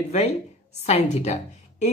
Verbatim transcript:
by sin theta